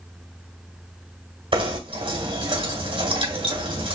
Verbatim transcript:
(no speech)